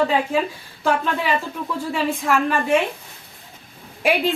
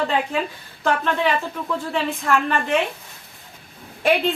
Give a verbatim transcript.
দেখেন। তো আপনাদের এতটুকু যদি আমি ছাড় না দেই, এই